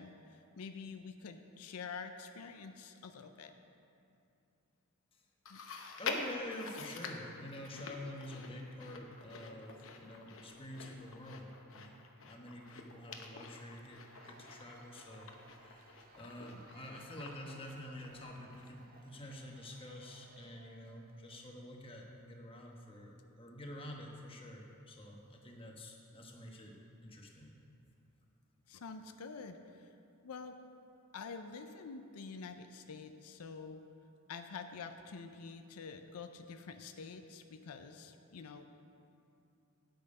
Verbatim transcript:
maybe we could share our experience a little bit. Oh, yeah, yeah, for sure. You know, traveling is a big part of, you know, experiencing the world. Not many people have the luxury to get, get to travel, so um, I feel like that's definitely a topic we can potentially discuss and, you know, just sort of look at and get around for, or get around it for sure. So I think that's, that's what makes it interesting. Sounds good. Well, I live in the United States, so I've had the opportunity to go to different states because, you know,